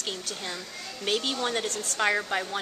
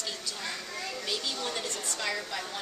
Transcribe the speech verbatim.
to him, maybe one that is inspired by one